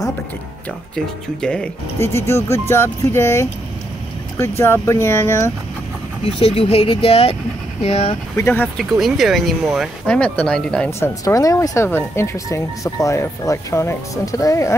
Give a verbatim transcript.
job at the doctor's today. Did you do a good job today? Good job, Banana. You said you hated that? Yeah. We don't have to go in there anymore. I'm at the ninety-nine cent store and they always have an interesting supply of electronics, and today I